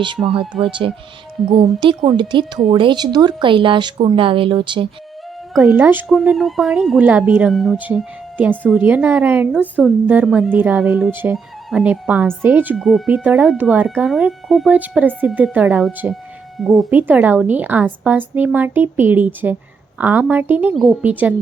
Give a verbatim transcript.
મહત્વ છે. ગોમતી કુંડથી થોડે જ દૂર કૈલાશ કુંડ આવેલો છે. કૈલાશ કુંડનું પાણી ગુલાબી રંગનું છે. ત્યાં સૂર્યનારાયણનું સુંદર મંદિર આવેલું છે અને પાસે જ ગોપી તળાવ દ્વારકાનું એક ખૂબ જ પ્રસિદ્ધ તળાવ છે. ગોપી તળાવની આસપાસની માટી પીળી છે. આ માટીને ગોપીચંદ